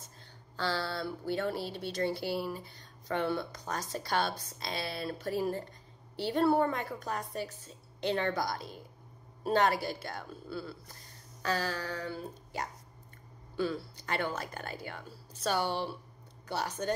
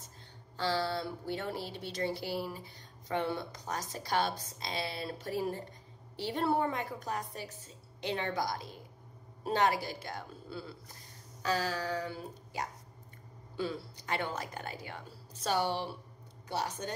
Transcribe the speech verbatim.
Um, we don't need to be drinking from plastic cups and putting even more microplastics in our body. Not a good go. Mm. Um, yeah. Mm, I don't like that idea. So, glass it in.